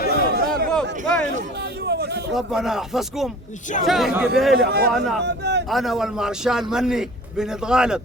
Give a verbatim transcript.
ربنا يحفظكم. ننتبه يا اخوانا، انا والمارشال مني بنتغالب.